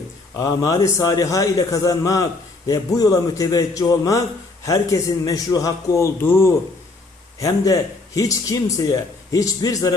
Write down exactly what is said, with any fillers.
amali saliha ile kazanmak ve bu yola müteveccih olmak herkesin meşru hakkı olduğu hem de hiç kimseye hiçbir zarar